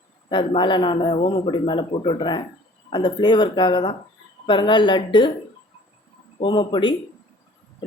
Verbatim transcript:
அது மேலே நான் ஓமப்பொடி மேலே போட்டு விட்றேன். அந்த ஃப்ளேவருக்காக தான் பாருங்கள். லட்டு, ஓமப்பொடி